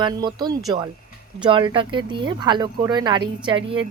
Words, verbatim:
পরিমাণ মতন জল জলটাকে দিয়ে ভালো করে নাড়িয়ে চাড়িয়ে